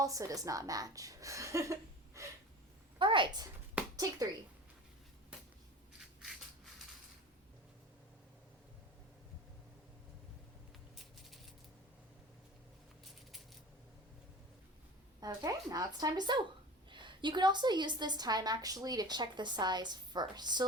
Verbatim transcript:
also does not match. All right, take three. Okay, now it's time to sew. You could also use this time actually to check the size first. So